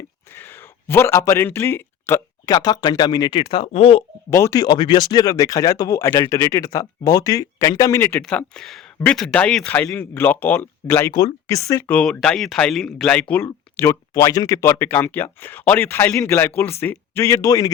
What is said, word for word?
वर apparently क्या था, contaminated था। वो बहुत ही ऑब्वियसली अगर देखा जाए तो वो एडल्टरेटेड था, बहुत ही कंटामिनेटेड था विथ डाईइथाइलिन ग्लाइकोल ग्लाइकोल किससे, तो डाईइथाइलिन ग्लाइकोल जो पॉइजन के तौर पे काम किया, और इथाइलिन ग्लाइकोल से जो ये दो